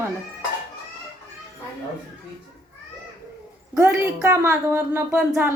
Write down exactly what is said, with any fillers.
घरी कामावरनं पण झालं.